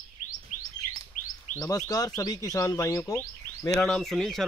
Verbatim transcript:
नमस्कार सभी किसान भाइयों को, मेरा नाम सुनील शर्मा